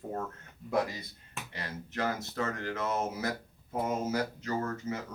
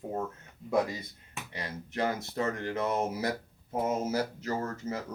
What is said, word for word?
four buddies, and John started it all, met Paul, met George, met